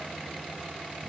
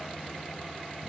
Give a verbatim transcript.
(no speech)